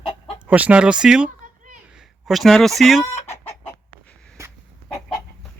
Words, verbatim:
Хоч на розсіл? Хоч на розсіл?